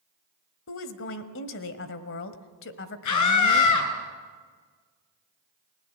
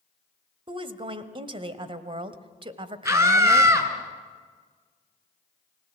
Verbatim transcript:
Who is going into the other world to overcome the mayhem?